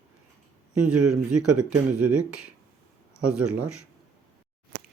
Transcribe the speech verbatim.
İncilerimizi yıkadık, temizledik. Hazırlar.